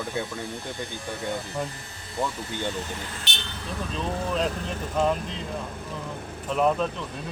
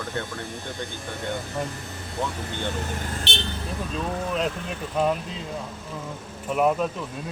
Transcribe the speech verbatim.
ਕੇ ਆਪਣੇ ਮੂੰਹ ਤੇ ਕੀਤਾ ਗਿਆ ਸੀ। ਬਹੁਤ ਦੁਖੀ ਆ ਲੋਕ। ਦੇਖੋ ਜੋ ਇਸ ਵੇਲੇ ਕਿਸਾਨ ਦੀ ਹਾਲਾਤ ਆ ਝੋਨੇ